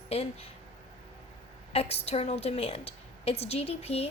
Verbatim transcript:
in external demand. Its G D P